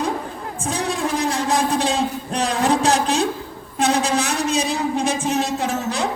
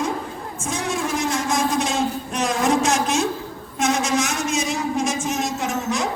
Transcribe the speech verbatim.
சிறந்த நல்வாழ்த்துக்களை உருத்தாக்கி நமது மாணவியரின் நிகழ்ச்சியினை தொடங்குவோம்.